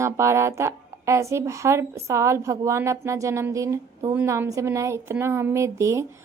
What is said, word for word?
ना पा रहा था। ऐसे हर साल भगवान अपना जन्मदिन धूमधाम से मनाए, इतना हमें दे